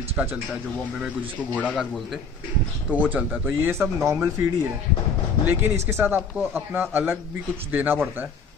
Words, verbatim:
का चलता है, जो बॉम्बे में जिसको घोड़ा घाट बोलते हैं, तो वो चलता है। तो ये सब नॉर्मल फीड ही है, लेकिन इसके साथ आपको अपना अलग भी कुछ देना पड़ता है।